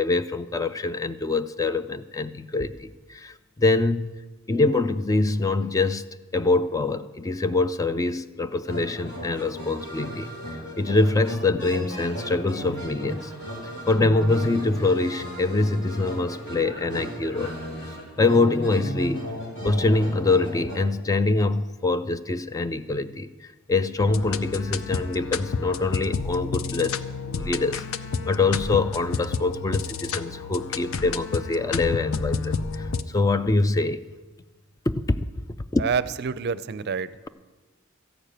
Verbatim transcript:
away from corruption and towards development and equality. Then, Indian politics is not just about power, it is about service, representation, and responsibility. It reflects the dreams and struggles of millions. For democracy to flourish, every citizen must play an active role. By voting wisely, questioning authority, and standing up for justice and equality, a strong political system depends not only on good les- leaders but also on responsible citizens who keep democracy alive and vibrant. So, what do you say? Absolutely, you are saying right.